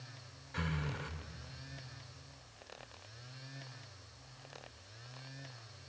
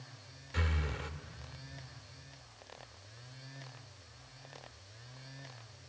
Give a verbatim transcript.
(no speech)